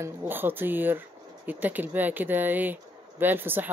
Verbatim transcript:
وخطير، يتاكل بقى كده ايه بألف صحة.